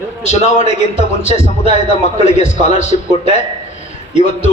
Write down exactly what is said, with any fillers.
ಚುನಾವಣೆಗಿಂತ ಮುಂಚೆ ಸಮುದಾಯದ ಮಕ್ಕಳಿಗೆ ಸ್ಕಾಲರ್ಶಿಪ್ ಕೊಟ್ಟೆ. ಇವತ್ತು